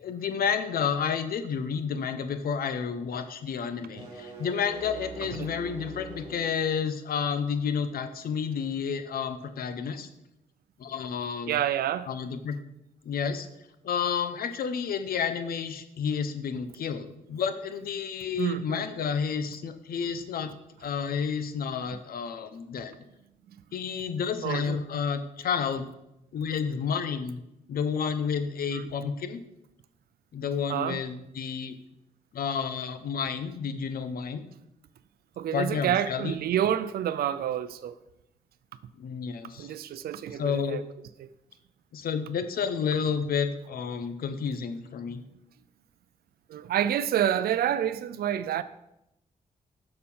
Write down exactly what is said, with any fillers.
The manga, I did read the manga before I watched the anime. The manga, it is very different because um, did you know Tatsumi, the um, protagonist? Yeah, Um, yeah. uh, the pro- yes. Um, actually, in the anime, sh- he is being killed, but in the Hmm. manga, he is n- he is not uh, he is not um, dead. He does Oh, have really? a child with mine, the one with a pumpkin, the one Huh? with the uh mine. Did you know mine? Okay, there's a Partner of character Shelly. Leon from the manga also. I'm Yes. just researching it within So Apple's thing. so that's a little bit um confusing for me. Hmm. I guess uh, there are reasons why that